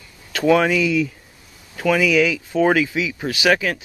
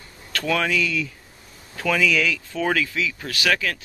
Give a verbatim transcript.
twenty, twenty-eight, forty feet per second.